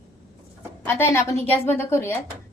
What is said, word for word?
आता आहे ना आपण ही गॅस बंद करूयात